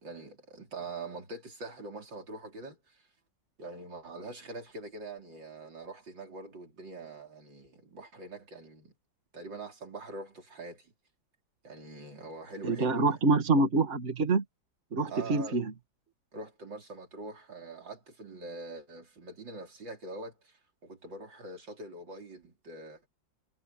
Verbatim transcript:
يعني انت منطقة الساحل ومرسى مطروح وكده، يعني ما لهاش خلاف كده كده. يعني انا رحت هناك برضو، والدنيا يعني البحر هناك يعني تقريبا احسن بحر روحته في حياتي. يعني هو حلو انت حلو. رحت مرسى مطروح قبل كده؟ رحت فين اه فيها؟ رحت مرسى مطروح، آه، قعدت في ال- في المدينة نفسها كده اهوت. وكنت بروح شاطئ الأبيض،